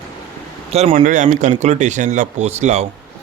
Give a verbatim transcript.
तर मंडळी आम्ही कणकवली स्टेशनला पोचलो